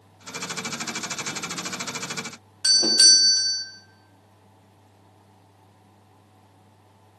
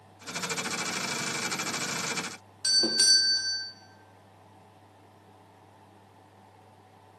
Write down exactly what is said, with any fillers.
(no speech)